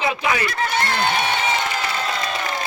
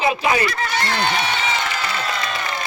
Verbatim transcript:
করতে